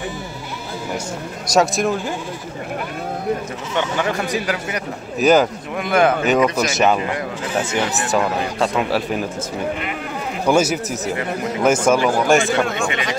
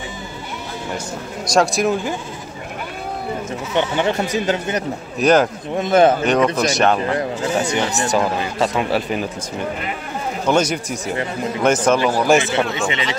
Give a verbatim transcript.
الله يسلمك. شحال قلتي له البيع؟ فرقنا غير خمسين درهم بيناتنا ياك والله. ايوا كلشي على الله. عطيتيهم ستة وأربعين قطعهم ب ألفين وثلاثمية. والله يجيب التيسير. الله يسهل الامور. الله يسخر لكم.